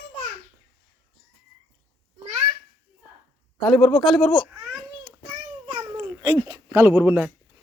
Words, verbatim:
কালি পড়বো কালি পড়বো এই কালো পড়বো না